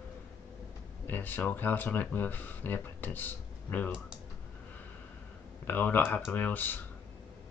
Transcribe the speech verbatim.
Yeah, so Carlton Link with The Apprentice. No. No, not Happy Meals.